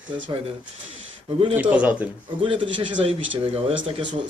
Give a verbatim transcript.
To jest fajne. Ogólnie I to, poza tym. Ogólnie to dzisiaj się zajebiście biegało. Jest takie